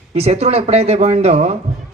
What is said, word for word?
ఈ శత్రువులు ఎప్పుడైతే పోయిందో